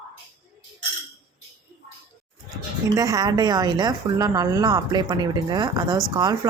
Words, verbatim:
இந்த hair dye ஆயிலை ஃபுல்லாக நல்லா அப்ளை பண்ணி விடுங்க. அதாவது ஸ்கால்ஃபில்